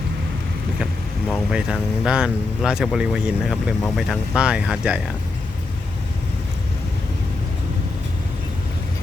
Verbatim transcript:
นะครับมองไปทางด้านราชบุรีหัวหินนะครับหรือมองไปทางใต้หาดใหญ่